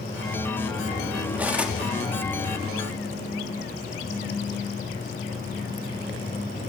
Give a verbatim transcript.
(no speech)